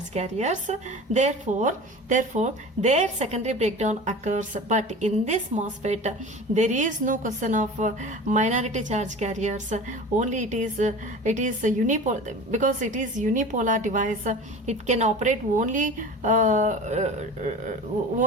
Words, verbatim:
carriers. Therefore, therefore, their secondary breakdown occurs. But in this MOSFET, there is no question of uh, minority charge carriers. Only it is uh, it is unipolar, because it is unipolar device. It can operate only uh, uh,